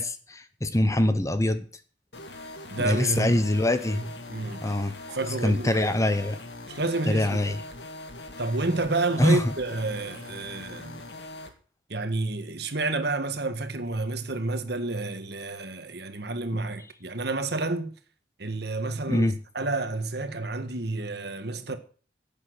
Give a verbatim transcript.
اسمه محمد الابيض، ده لسه عايش دلوقتي. اه بس كان بيتريق عليا بقى، مش لازم بيتريق عليا. طب وانت بقى لغايه آه آه يعني اشمعنى بقى مثلا فاكر مستر الماس ده اللي اللي يعني معلم معاك؟ يعني انا مثلا اللي مثلا استحاله انساه، كان عندي آه، مستر